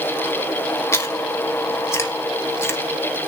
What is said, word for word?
(no speech)